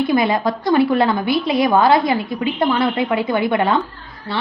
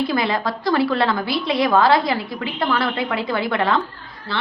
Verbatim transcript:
மணிக்கு மேல பத்து மணிக்குள்ள நம்ம வீட்டிலேயே வாராகி அன்னைக்கு பிடித்தமானவற்றை படைத்து வழிபடலாம்.